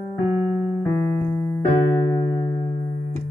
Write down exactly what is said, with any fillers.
(no speech)